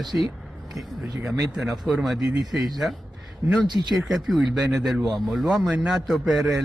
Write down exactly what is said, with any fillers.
Sì, che logicamente è una forma di difesa, non si cerca più il bene dell'uomo. L'uomo è nato per